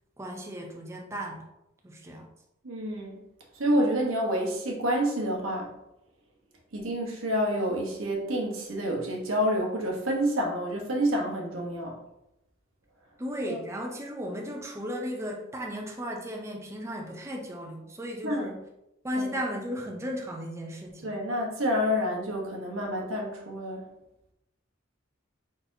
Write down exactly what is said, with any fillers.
关系也逐渐淡了，就是这样子。嗯，所以我觉得你要维系关系的话，一定是要有一些定期的有这些交流或者分享的，我觉得分享很重要。对，然后其实我们就除了那个大年初二见面，平常也不太交流，所以就是关系淡了，就是很正常的一件事情。对，那自然而然就可能慢慢淡出了。